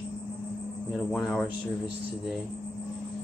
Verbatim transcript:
We had a one hour service today.